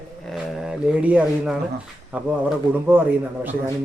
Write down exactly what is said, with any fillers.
ലേഡിയെ അറിയുന്നതാണ്, അപ്പോൾ അവരുടെ കുടുംബം അറിയുന്നതാണ്. പക്ഷെ ഞാൻ